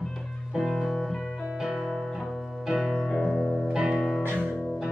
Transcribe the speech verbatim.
(no speech)